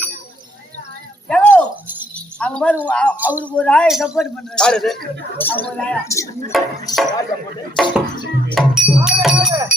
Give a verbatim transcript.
அங்க பாரு அவருக்கு ஒரு ஆய சப்போர்ட் பண்றாரு.